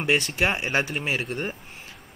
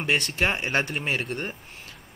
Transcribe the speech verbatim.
பேசிக்காக எல்லாத்துலேயுமே இருக்குது.